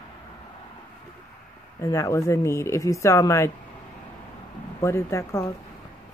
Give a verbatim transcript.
And that was a need. If you saw my, what is that called?